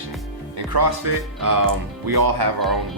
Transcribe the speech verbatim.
In CrossFit, um, we all have our own